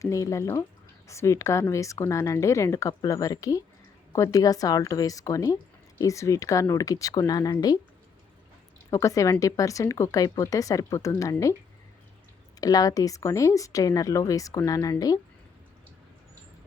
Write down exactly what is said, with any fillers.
నీళ్ళలో sweet corn వేసుకున్నానండి. రెండు కప్పుల వరకు కొద్దిగా సాల్ట్ వేసుకొని ఈ స్వీట్ కార్న్ ఉడికించుకున్నానండి. ఒక సెవెంటీ పర్సెంట్ కుక్ అయిపోతే సరిపోతుందండి. ఇలాగ తీసుకొని స్ట్రైనర్లో వేసుకున్నానండి.